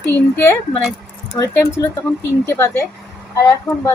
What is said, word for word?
তিনটে মানে ওই টাইম ছিল তখন তিনটে বাজে আর এখন